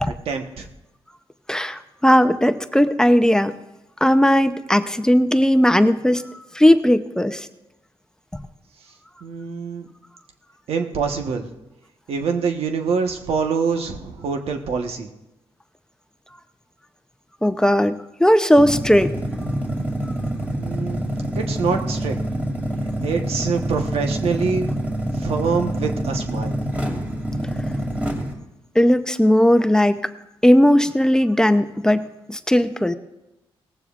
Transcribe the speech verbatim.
attempt. Wow, that's good idea. I might accidentally manifest free breakfast. Hmm, impossible. Even the universe follows hotel policy. Oh god, you're so strict. Hmm, it's not strict. It's uh, professionally firm with a smile. It looks more like emotionally done but still pull.